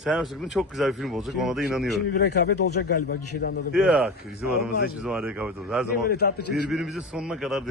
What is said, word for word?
Senem Sürgün çok güzel bir film olacak, şimdi, ona da inanıyorum. Şimdi bir rekabet olacak galiba, gişede anladım. Yok, bizim aramızda hiçbir zaman rekabet olmaz. Her zaman birbirimizi sonuna kadar